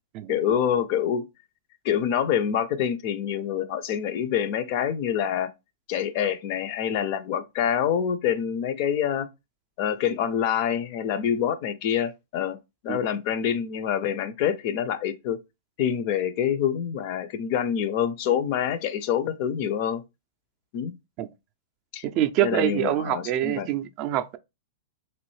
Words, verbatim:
kiểu kiểu kiểu mình nói về marketing thì nhiều người họ sẽ nghĩ về mấy cái như là chạy ad này, hay là làm quảng cáo trên mấy cái ờ, ờ, kênh online hay là billboard này kia. Ờ, Ừ. Đó là làm branding, nhưng mà về mảng trade thì nó lại thư- thiên về cái hướng mà kinh doanh nhiều hơn, số má chạy số các thứ nhiều hơn. Ừ. Thế thì trước Nên là đây nhiều thì người ông học họ sẽ không cái bằng. chương ông học